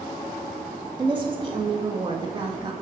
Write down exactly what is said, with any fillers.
And this was the only reward that Ralph got.